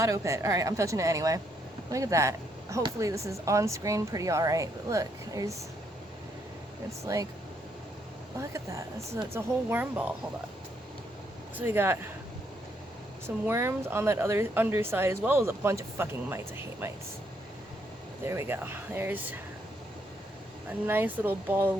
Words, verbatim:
Auto pit. Alright, I'm touching it anyway. Look at that. Hopefully this is on screen pretty alright. But look, there's, it's like, look at that. It's a, it's a whole worm ball. Hold on. So we got some worms on that other underside, as well as a bunch of fucking mites. I hate mites. There we go. There's a nice little ball